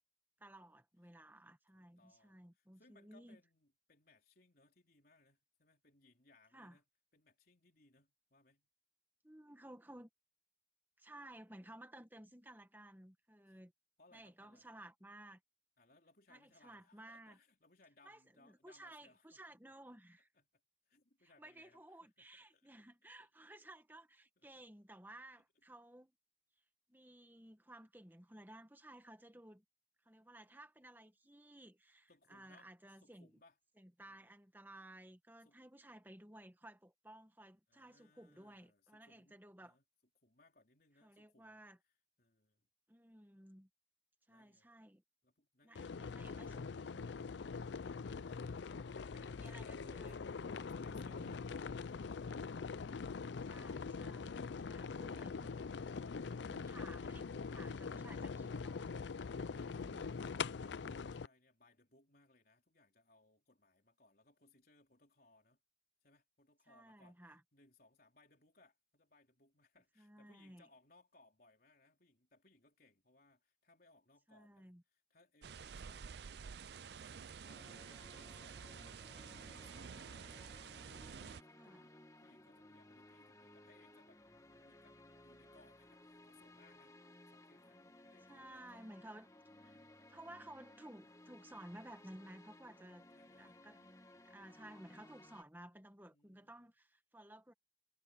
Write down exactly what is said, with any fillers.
ตลอดเวลาใช่ถูกต้องใช่โอเคซึ่งมันก็เป็นเป็นแมทชิ่งเนอะที่ดีมากนะใช่ไหมเป็นหยินหยางเลยนะค่ะเป็นแมทชิ่งที่ดีเนอะว่าไหมอืมเขาเขาใช่เหมือนเขามาเติมเต็มซึ่งกันและกันคือเพราะอะไรนายเอกก็ครับเพราะอะไรฉลาดมากอ่าแล้วแล้วผู้ชายนายเอกฉลาไม่ฉลาด ดมาก แล้วผู้ชายไม่ดำดำผู้ชายดำแบบแซว ผู้ชาย no ผู้ชายเป็ไม่ได้พูนไงครับ ดอย่าผู้ชายก็เก่งแต่ว่าเขามีความเก่งกันคนละด้านผู้ชายเขาจะดูเขาเรียกว่าอะไรถ้าเป็นอะไรที่สุอ่าขุมไหมอาจจะสุเสี่ยงขุมป่ะเสี่ยงตายอันตรายก็สุให้ผู้ชายไปด้วยคอยปกป้องคอยอ่ชายสุขุมาด้วยเพสุขุมราะนางเอกจะดูแบเนอะบสุขุมมากกว่านิดนึงนะเขาสุขุมเรียกว่าเอออืมใช่แล้วยังไงใช่แล้วผู้นางนางเอกนางเอกก็มีอะไรก็สวยใช่ใช่ค่ะนี่คือค่ะคือผู้ชายจะเก่งหน่อยผู้ชายเนี่ย by the book มากเลยนะทุกอย่างจะเอากฎหมายมาก่อนแล้วก็ procedure protocol เนอะใช่ไหม ใช่ protocol มาก่อนค่ะหนึ่งสองสาม by the book อ่ะเขาจะ by the book มาก ใช แต่ผู้หญิงจะ่ออกนอกกรอบบ่อยมากนะผู้หญิงแต่ผู้หญิงก็เก่งเพราะว่าถ้าไม่ออกนอกใชกรอบนะ่ถ้า everything is okay ผู้ชายจะไม่ค่อยค่ะผู้หญิงก็จะพยายามจะตีเสมอแต่พระเอกจะแบบเหมือนกับอยู่ในกรอบนะส่วนมากนะสังเกตไหมพระเอกใช่จะอยู่ในกรอบเหมือนเขาเพราะว่าเขาถูกถูกสอนมาแบบนั้นไหมเพราะกว่าจะใช่ครับอ่ะก็อ่าใช่เหมือนเขาถูกสอนมาเป็นตำรวจอืคุณก็ต้อง ม follow